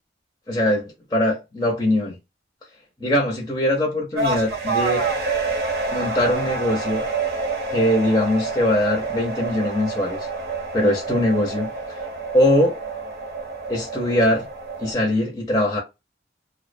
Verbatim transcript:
O sea, para la opinión. Digamos, si tuvieras la oportunidad de montar un negocio que, digamos, te va a dar veinte millones mensuales, pero es tu negocio, o estudiar y salir y trabajar.